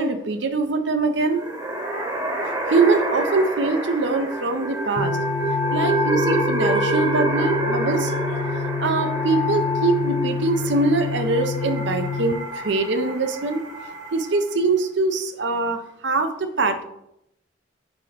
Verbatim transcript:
Repeat it over time again. Humans often fail to learn from the past. Like you see financial bubble, bubbles, uh, people keep repeating similar errors in banking, trade, and investment. History seems to uh, have the pattern